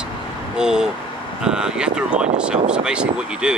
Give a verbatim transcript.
or uh, you have to remind yourself. So basically what you do